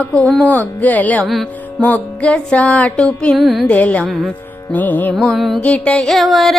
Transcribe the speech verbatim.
మొగ్గలం మొగ్గ చాటు పిందెలం నీ ముంగిట ఎవర